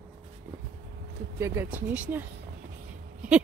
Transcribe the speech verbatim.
Тут бегает Мишня.